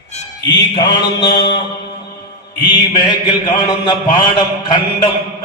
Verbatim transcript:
ഈ കാണുന്ന ഈ ബാഗിൽ കാണുന്ന പാടം, ഖണ്ഡം